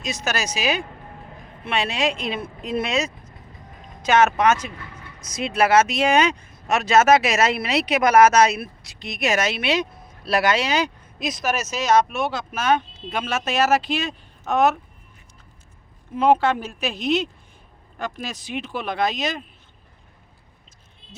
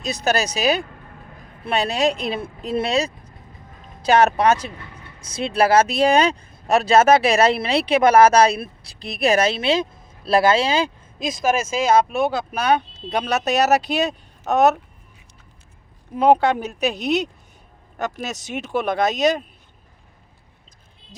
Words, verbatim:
इस तरह से मैंने इन इनमें चार पांच सीड लगा दिए हैं और ज़्यादा गहराई में नहीं, केवल आधा इंच की गहराई में लगाए हैं। इस तरह से आप लोग अपना गमला तैयार रखिए और मौका मिलते ही अपने सीड को लगाइए।